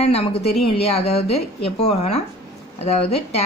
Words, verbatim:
நமக்கு தெரியும் இல்லையா, அதாவது எப்போ வேணா, அதாவது